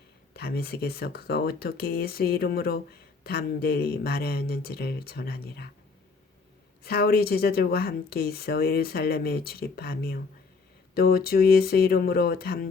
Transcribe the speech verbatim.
다메섹에서 그가 어떻게 예수의 이름으로 담대히 말하였는지를 전하니라. 사울이 제자들과 함께 있어 예루살렘에 출입하며 또 주 예수 이름으로 담대히